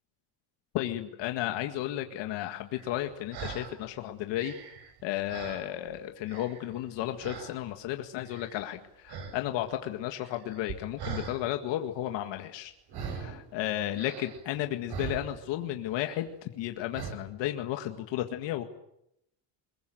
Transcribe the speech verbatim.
طيب انا عايز اقول لك، انا حبيت رايك في ان انت شايف ان اشرف عبد الباقي آه، في ان هو ممكن يكون اتظلم شويه في السينما المصريه. بس انا عايز اقول لك على حاجه. انا بعتقد ان اشرف عبد الباقي كان ممكن بيتعرض عليه ادوار وهو ما عملهاش. آه، لكن انا بالنسبه لي، انا الظلم ان واحد يبقى مثلا دايما واخد بطوله تانية